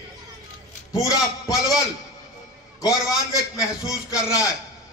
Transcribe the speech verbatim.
पूरा पलवल गौरवान्वित महसूस कर रहा है।